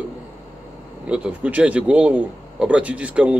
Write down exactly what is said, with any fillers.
Это, включайте голову, обратитесь к кому-то.